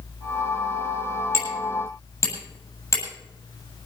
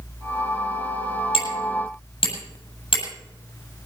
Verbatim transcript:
(no speech)